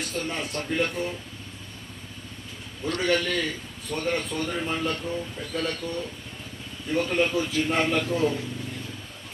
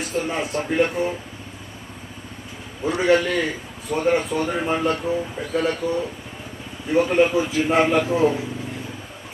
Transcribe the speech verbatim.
సభ్యులకు ఉరుడుగల్లి సోదర సోదరిమణులకు పెద్దలకు యువకులకు చిన్నారులకు